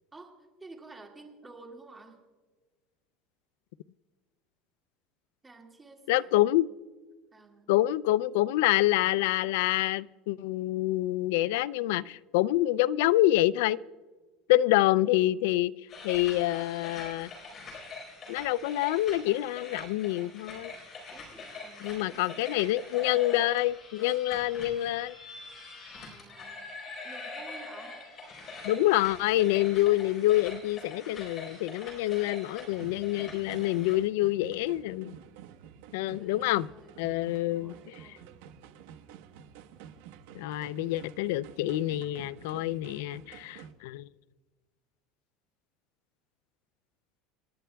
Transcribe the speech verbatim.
Ơ, thế thì có phải là tin đồn không ạ? Càng chia Đó sẻ cũng càng... cũng cũng cũng là là là là ừm, vậy đó, nhưng mà cũng giống giống như vậy thôi. Tin đồn thì thì thì ờ, nó đâu có lớn, nó chỉ lan rộng nhiều thôi. Nhưng mà còn cái này nó nhân lên, nhân lên nhân lên. Niềm vui hả? Đúng rồi, niềm vui, niềm vui em chia sẻ cho người thì nó mới nhân lên, mỗi người nhân nhân lên niềm vui, nó vui vẻ hơn, đúng không? Ừ. Rồi bây giờ tới lượt chị nè, coi nè. À,